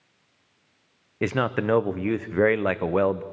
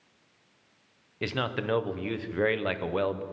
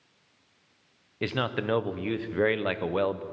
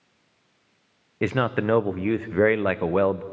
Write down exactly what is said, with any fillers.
Is not the noble youth very like a well